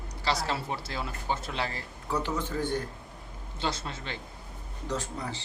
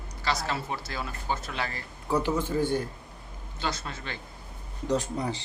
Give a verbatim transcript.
কাজ কাম করতে অনেক কষ্ট লাগে। কত বছর হয়েছে? দশ মাস ভাই। দশ মাস।